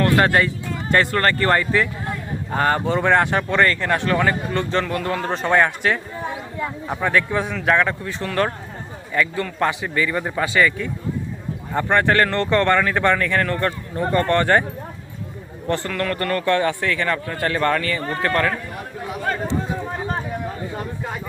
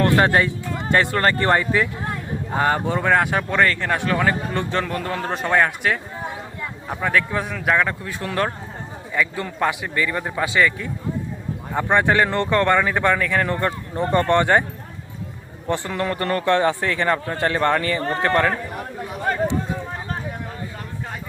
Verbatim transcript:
অবস্থা চাই চাইছিল না কেউ আইতে। বড়বাড়ি আসার পরে এখানে আসলে অনেক লোকজন বন্ধু বান্ধব সবাই আসছে। আপনারা দেখতে পাচ্ছেন জায়গাটা খুবই সুন্দর, একদম পাশে বেড়িবাঁধের পাশে আর কি। আপনারা চাইলে নৌকাও ভাড়া নিতে পারেন, এখানে নৌকা নৌকাও পাওয়া যায়, পছন্দ মতো নৌকা আছে এখানে, আপনারা চাইলে ভাড়া নিয়ে ঘুরতে পারেন।